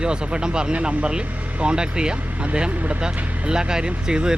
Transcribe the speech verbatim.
Joseph ഏട്ടൻ പറഞ്ഞ നമ്പറിൽ കോൺടാക്ട് ചെയ്യാം. അദ്ദേഹം ഇവിടുത്തെ എല്ലാ കാര്യം ചെയ്തു തരും.